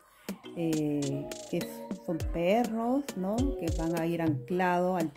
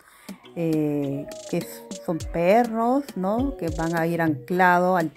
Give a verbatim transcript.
eh, que son perros, ¿no? Que van a ir anclados al